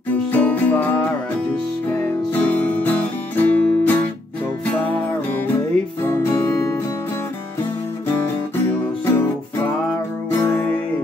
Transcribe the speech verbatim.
So far I just can't see, so far away from me.